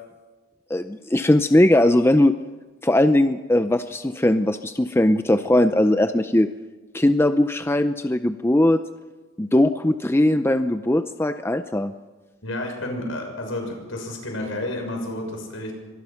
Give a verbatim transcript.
Ich finde es mega, also wenn du, vor allen Dingen, äh, was bist du für ein, was bist du für ein guter Freund? Also erstmal hier Kinderbuch schreiben zu der Geburt, Doku drehen beim Geburtstag, Alter. Ja, ich bin, äh, also das ist generell immer so, dass ich